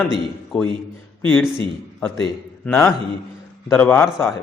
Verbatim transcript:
ਦੀ ਕੋਈ ਭੀੜ ਸੀ ਅਤੇ ਨਾ ਹੀ ਦਰਬਾਰ ਸਾਹਿਬ